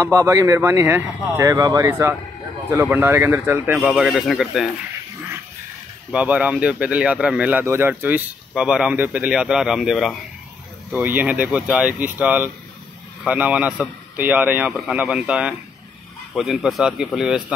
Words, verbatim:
बाबा की मेहरबानी है। जय बाबा रिसा। चलो भंडारे के अंदर चलते हैं, बाबा के दर्शन करते हैं। बाबा रामदेव पैदल यात्रा मेला दो हज़ार चौबीस, बाबा रामदेव पैदल यात्रा रामदेवरा। तो ये है देखो चाय की स्टॉल, खाना वाना सब तैयार है, यहाँ पर खाना बनता है, भोजन प्रसाद की फुल व्यवस्था।